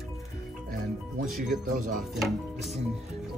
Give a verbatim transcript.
And once you get those off, then this thing